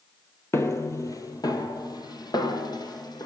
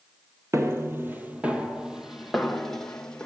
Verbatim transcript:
(no speech)